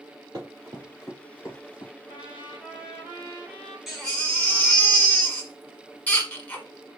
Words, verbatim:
(no speech)